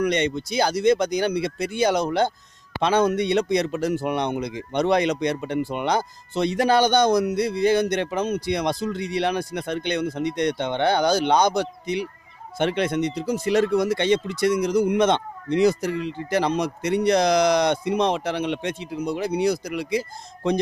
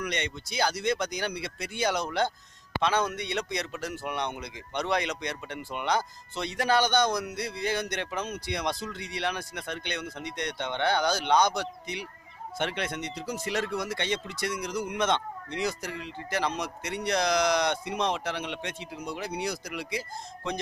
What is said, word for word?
சூழ்நிலை ஆகிப்போச்சு. அதுவே பார்த்தீங்கன்னா மிகப்பெரிய அளவில் பணம் வந்து இழப்பு ஏற்பட்டதுன்னு சொல்லலாம், அவங்களுக்கு வருவாய் இழப்பு ஏற்பட்டதுன்னு சொல்லலாம். ஸோ இதனால தான் வந்து விவேகம் திரைப்படம் வசூல் ரீதியிலான சின்ன சறுக்களை வந்து சந்தித்ததை தவிர, அதாவது லாபத்தில் சறுக்களை சந்தித்திருக்கும். சிலருக்கு வந்து கையை பிடிச்சதுங்கிறது உண்மைதான். விநியோகஸ்தர்கள்கிட்ட நம்ம தெரிஞ்ச சினிமா வட்டாரங்களில் பேசிக்கிட்டு இருக்கும்போது கூட விநியோகஸ்தர்களுக்கு கொஞ்சம்